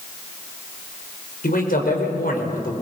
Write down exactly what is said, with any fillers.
He waked up every morning with the